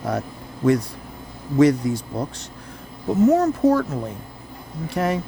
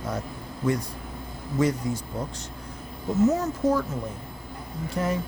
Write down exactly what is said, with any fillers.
uh, with with these books. But more importantly, okay,